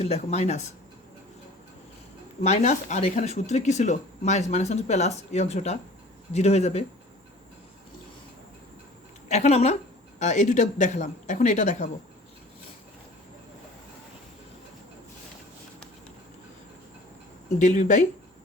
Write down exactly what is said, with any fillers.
দেখো minus minus আর এখানে সূত্রে কী ছিল মাইনাস মাইনাস মানে প্লাস, এই অংশটা জিরো হয়ে যাবে। এখন আমরা এই দুটো দেখালাম, এখন এটা দেখাবো। Del B by